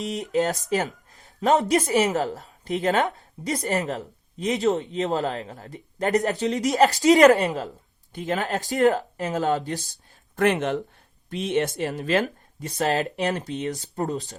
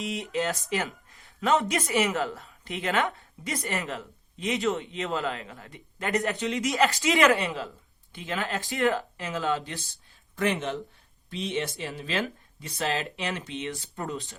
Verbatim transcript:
E S N. Now this angle, ठीक है ना, दिस एंगल, ये जो ये वाला एंगल है, that is actually the exterior angle, ठीक है ना, exterior angle of this triangle P S N when the side N P is produced।